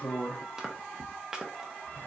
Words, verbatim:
four